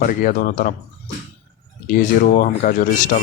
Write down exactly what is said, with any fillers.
पर गया दोनों तरफ। ये जीरो हम का जो रजिस्टर